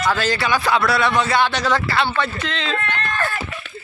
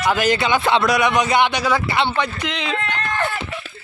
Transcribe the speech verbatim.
आता एकाला सापडवलं बघा आता कसं काम पंचवीस